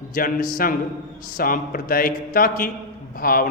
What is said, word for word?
जनसंघ सांप्रदायिकता की भावना